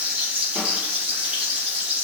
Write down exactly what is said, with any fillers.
(no speech)